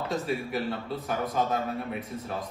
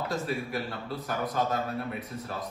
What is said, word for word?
Doctors దగ్గరికి వెళ్ళినప్పుడు సర్వసాధారణంగా మెడిసిన్స్ రాస్తారు.